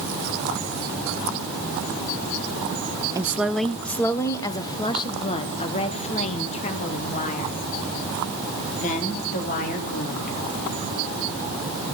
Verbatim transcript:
And slowly, slowly, as a flush of blood, a red flame trembled in the wire. Then the wire glowed.